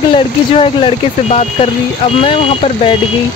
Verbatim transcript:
लड़की जो है एक लड़के से बात कर रही, अब मैं वहाँ पर बैठ गई।